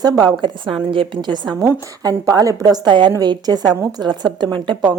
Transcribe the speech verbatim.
బాబుకి అయితే స్నానం చేయించేసాము. అండ్ పాలు ఎప్పుడు వస్తాయా అని వెయిట్ చేసాము. రథసప్తమి అంటే పొంగ